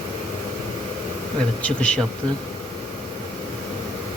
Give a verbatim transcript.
Evet, çıkış yaptı.